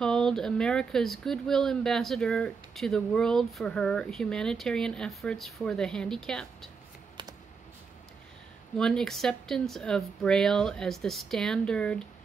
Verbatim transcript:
called America's Goodwill Ambassador to the world for her humanitarian efforts for the handicapped. Won acceptance of Braille as the standard